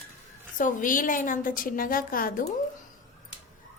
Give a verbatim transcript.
so వీలైనంత చిన్నగా కాదు,